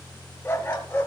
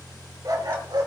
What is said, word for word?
(no speech)